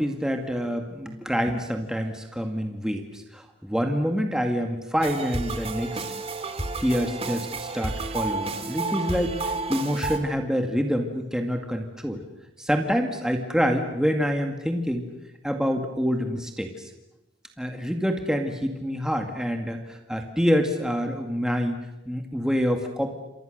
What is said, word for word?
is that uh, crying sometimes come in waves. One moment I am fine, and the next tears just start following. It is like emotion have a rhythm we cannot control. Sometimes I cry when I am thinking about old mistakes. Uh, regret can hit me hard, and uh, tears are my mm, way of cop-